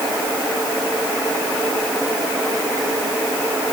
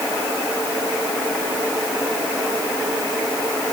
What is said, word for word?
(no speech)